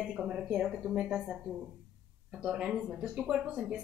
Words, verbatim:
me refiero que tú metas a tu, a tu organismo. Entonces tu cuerpo se empieza